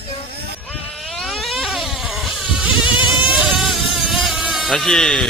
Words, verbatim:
다시